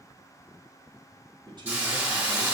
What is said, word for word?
The two